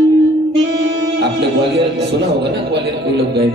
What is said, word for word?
आपने ग्वालियर सुना होगा ना, ग्वालियर कोई लोग गए